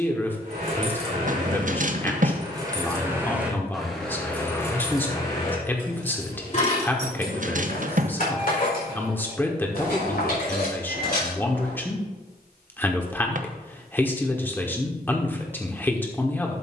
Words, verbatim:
idea of leveraging action, relying on part environments, professionals at every facility advocate the very act themselves and will spread their double ego of innovation in one direction and of panic, hasty legislation, unreflecting hate on the other.